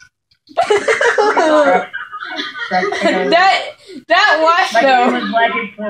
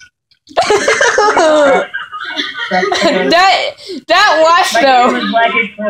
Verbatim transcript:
that that wash though.